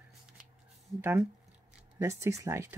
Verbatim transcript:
Und dann lässt sich es leichter.